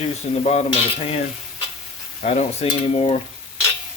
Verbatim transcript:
juice in the bottom of the pan. I don't see any more